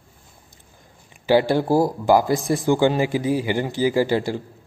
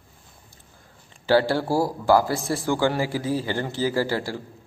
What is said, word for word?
title को वापस से शो करने के लिए हिडन किए गए टाइटल